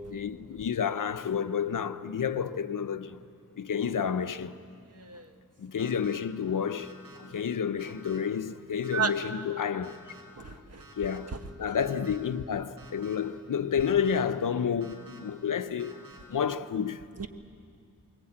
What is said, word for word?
we, we use our hands to watch. But now, with the help of technology, we can use our machine. You can use your machine to wash. You can use your machine to rinse. You can use your And machine to iron. Yeah. Now that is the impact technology. No, technology has done more. Let's say much good